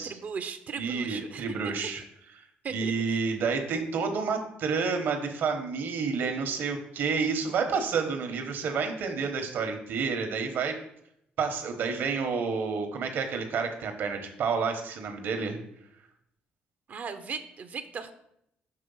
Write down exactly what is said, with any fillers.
Tribucho, tribucho. E, tribruxo. E daí tem toda uma trama de família e não sei o que. Isso vai passando no livro, você vai entendendo a história inteira, e daí vai passa, daí vem o. Como é que é aquele cara que tem a perna de pau lá? Esqueci o nome dele. Ah, Vic- Victor